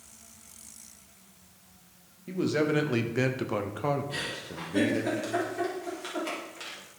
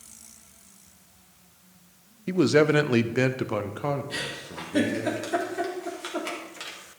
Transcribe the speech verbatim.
He was evidently bent upon conquest.